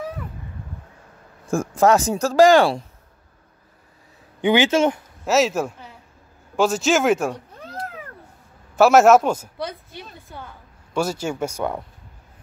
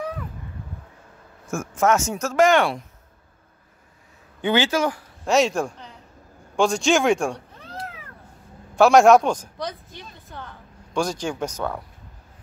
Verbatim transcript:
Tudo, fala assim, tudo bem? E o Ítalo? É, Ítalo? É. Positivo, Ítalo? Positivo. Fala mais alto, moça. Positivo, pessoal. Positivo, pessoal.